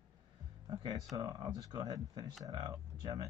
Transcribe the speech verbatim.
Okay, so I'll just go ahead and finish that out, gem it.